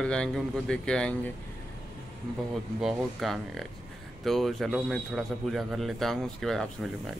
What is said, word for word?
जाएंगे, उनको देख के आएंगे, बहुत बहुत काम है गाइस। तो चलो मैं थोड़ा सा पूजा कर लेता हूँ, उसके बाद आपसे मिलूंगा।